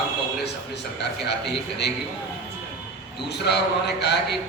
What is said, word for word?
कांग्रेस अपनी सरकार के आते ही करेगी। दूसरा उन्होंने कहा कि